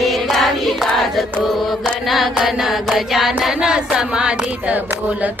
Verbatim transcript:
गावी गाजतो गण गण गजानन समाधीत बोलतो.